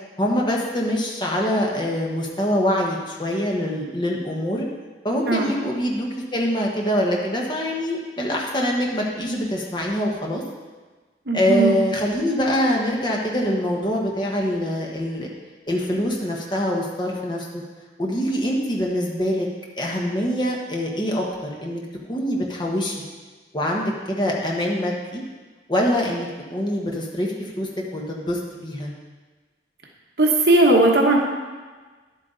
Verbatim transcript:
هم بس مش على آآ مستوى وعي شوية لل للأمور، فممكن آه. يبقوا بيدّوكِ كلمة كده والّا كده، فيعني الأحسن إنِّك ما تبقيش بتسمعيها وخلاص. آآ اهم. خلّيني بقى نرجع كده للموضوع بتاع ال ال الفلوس نَفْسها والصرف نَفْسه، قولي لي أنتِ بالنسبة لِك أهمية آآ إيه أكتر، إنِّك تكوني بتحوّشي وعندِك كده أمان مادي والّا إنِّك تكوني بتصرفي فلوسِك وتتبسطي بيها؟ بُصّي، هو طبعًا